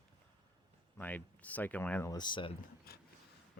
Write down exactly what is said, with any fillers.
My psychoanalyst said